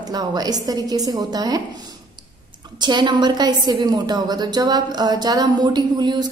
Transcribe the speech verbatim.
पतला होगा, इस तरीके से होता है। छह नंबर का इससे भी मोटा होगा। तो जब आप ज्यादा मोटी फूल यूज